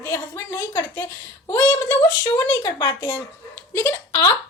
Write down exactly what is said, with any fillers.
Husband नहीं करते, वो ये मतलब वो शो नहीं कर पाते हैं। लेकिन आप